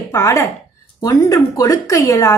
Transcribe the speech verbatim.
பாட ஒன்றும் கொடுக்க இயலாத